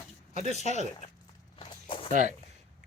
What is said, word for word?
I just had it. All right.